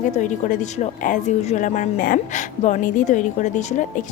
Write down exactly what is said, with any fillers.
তৈরি করে দিয়েছিল অ্যাজ ইউজুয়াল আমার ম্যাম বনিদি তৈরি করে দিয়েছিল।